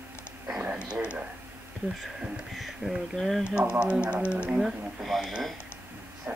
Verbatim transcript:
Eğlenceyle. Dur. Şöyle hızlı hızlı.